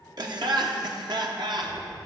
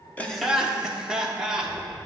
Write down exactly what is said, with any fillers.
(no speech)